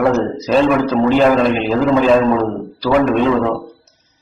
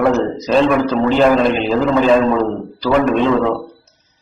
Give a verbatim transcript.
அல்லது செயல்படுத்த முடியாத நிலைகள் எதிர்மறையாகும் பொழுது துவண்டு விழுவதோ